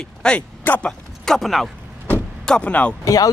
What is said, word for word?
Hé, hey, kappen. Kappen nou. Kappen nou. In je auto.